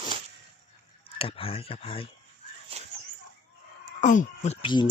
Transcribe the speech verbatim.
กับหายกับหายเอ้ามันปีน